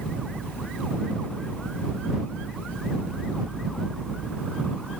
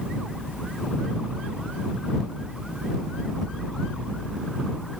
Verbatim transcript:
(no speech)